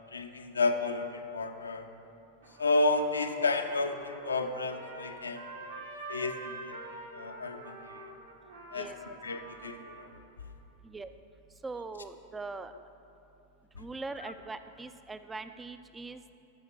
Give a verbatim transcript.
release the polluted water. So these kind of the problems we can face in the uh, urban area as Yes, yes. compared to the rural. Yes. So the ruler adva- disadvantage is